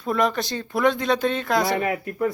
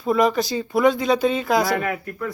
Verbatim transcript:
फुलं कशी फुलंच दिलं तरी का असं? नाही ती पण